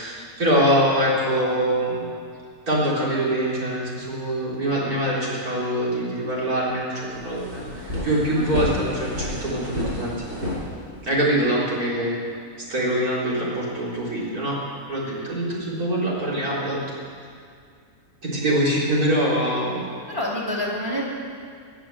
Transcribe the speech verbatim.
Però ecco, tanto ho capito che cioè nel senso mia ma mia madre ha cercato di di parlarmene a un certo modo più più volte ad un cer certo punto ho detto: "Senti, hai capito tanto che stai rovinando il rapporto con tuo figlio, no?" L'ho detto, ho detto: "Se vuoi parlà parliamo tanto che ti devo dire?" Però Però dico da come ne